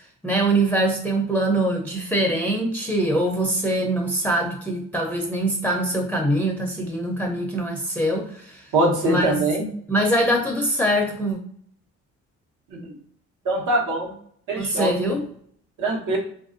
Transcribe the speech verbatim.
né, o universo tem um plano diferente, ou você não sabe que talvez nem está no seu caminho, está seguindo um caminho que não é seu, Pode ser mas, também. mas vai dar tudo certo com Uhum. Então tá bom. você, Fechou. viu? Tranquilo.